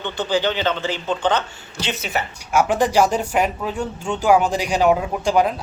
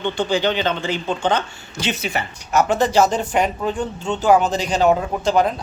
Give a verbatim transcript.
তথ্য পেয়ে যাও, যেটা আমাদের ইম্পোর্ট করা জিপসি ফ্যান। আপনাদের যাদের ফ্যান প্রয়োজন দ্রুত আমাদের এখানে অর্ডার করতে পারেন।